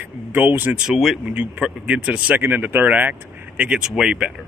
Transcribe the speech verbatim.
goes into it, when you get to the second and the third act, it gets way better.